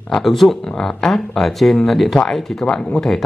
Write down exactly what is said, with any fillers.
à, ứng dụng à, app ở trên điện thoại thì các bạn cũng có thể